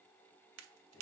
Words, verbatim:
(no speech)